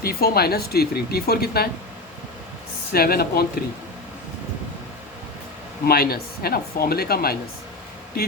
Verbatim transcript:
T four minus T three, T four कितना है seven upon three minus है ना, फॉर्मूले का माइनस, टी